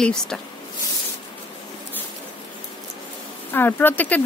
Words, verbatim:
লিপসটা। আর প্রত্যেকটা